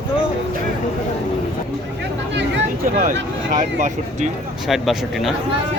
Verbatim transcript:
ভাই ষাট বাষট্টি ষাট বাষট্টি না